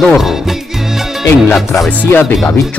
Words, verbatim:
En la travesía de Gavicho